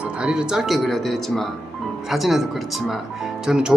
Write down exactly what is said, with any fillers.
다리를 짧게 그려야 되겠지만 음, 사진에서 그렇지만 저는 조